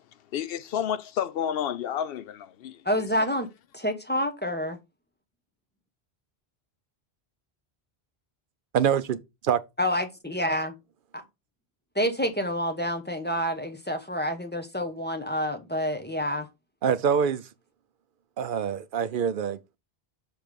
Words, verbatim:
It's so much stuff going on. Yeah, I don't even know. Oh, is that on TikTok or? I know what you're talking. Oh, I see. Yeah. They've taken them all down, thank God, except for I think they're still one up. But yeah. It's always, uh, I hear the